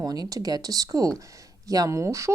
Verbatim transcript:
morning to get to school. Я мушу